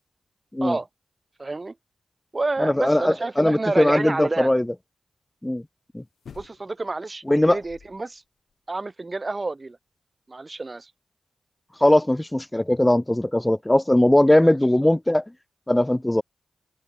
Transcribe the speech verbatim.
إمم. آه، فاهمني؟ أنا ف وبس أنا أنا أ شايف إن أنا إحنا متّفق معاك راجعين جدًا على في ده. الرأي ده. إمم، إمم. بُص يا صديقي معلش وإن ادّيني بقى دقيقتين بس أعمل فنجان قهوة وآجي لك، معلش أنا آسف. خلاص ما فيش مشكلة، كده، كده هانتظرك يا صديقي، أصل الموضوع جامد ماشي يا صديقي. وممتع، فأنا في انتظارك.